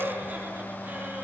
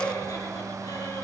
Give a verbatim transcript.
(no speech)